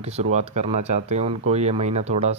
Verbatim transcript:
की शुरुआत करना चाहते हैं उनको ये महीना थोड़ा